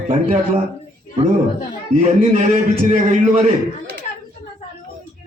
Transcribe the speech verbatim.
అట్లా అంటే అట్లా ఇప్పుడు ఇవన్నీ నేనేపించినాయి ఇల్లు మరి